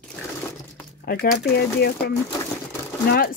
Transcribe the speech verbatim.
I got the idea from not